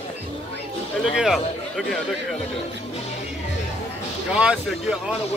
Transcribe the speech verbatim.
Hey, look here. Look here. Look here. Look here. God said, "Get honor."